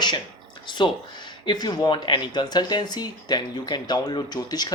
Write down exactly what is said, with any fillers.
So if you want any consultancy, then you can download Jyotish